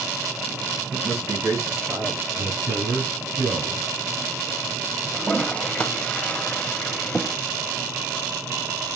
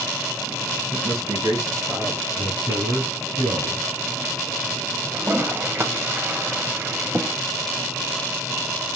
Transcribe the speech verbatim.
It must be gracious child. Whatever kills.